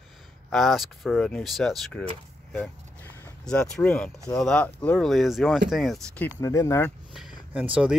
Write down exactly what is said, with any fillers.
ask for a new set screw, okay? Because that's ruined. So that literally is the only thing that's keeping it in there. And so these